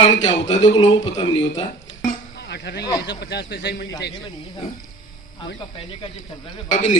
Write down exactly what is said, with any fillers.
क्या होता है देखो लोगों को पता भी नहीं होता। अठारह पचास पैसा ही मंडी टैक्स है आपका पहले का जो चल रहा है।